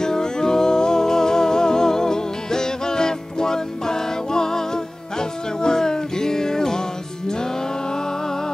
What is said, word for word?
to go. They've left one by one, that's the word here was done.